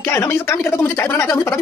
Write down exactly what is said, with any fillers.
क्या है ना, मैं ये सब काम नहीं करता, तो मुझे चाय बनाना आता है, मुझे पता